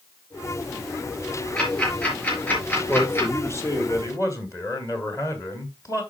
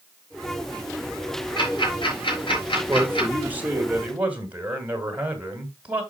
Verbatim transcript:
But for you to say that he wasn't there and never had been, plus